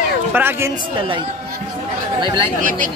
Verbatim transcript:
Para against the light. May light naman.